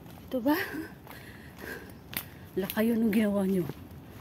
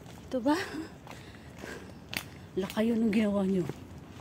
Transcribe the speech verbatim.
Ito ba? Lakayo ng ginawa nyo.